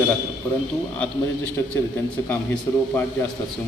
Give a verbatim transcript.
राहतं, परंतु आतमध्ये जे स्ट्रक्चर आहे त्यांचं काम हे सर्व पार्ट जे असतात